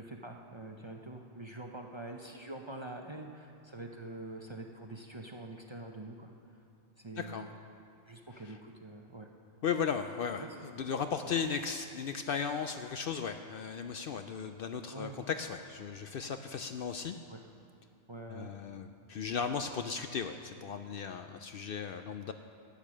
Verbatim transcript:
Je le fais pas, heu, directement. Mais je lui en parle pas à elle. Si je lui en parle à elle, ça va être, heu, ça va être pour des situations en extérieur de nous, quoi. C'est D'accord. juste pour qu'elle écoute, heu, ouais. Oui, voilà, ouais, ouais. De de rapporter une ex une expérience ou quelque chose, ouais, heu, une émotion, ouais, de d'un autre, heu, Ouais, contexte, ouais. Je je fais ça plus facilement aussi. ouais. Ouais, ouais, ouais. Heu, plus généralement, c'est pour discuter, ouais. C'est pour amener un un sujet, heu, lambda.